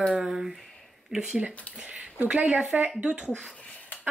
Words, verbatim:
euh, le fil. Donc là il a fait deux trous.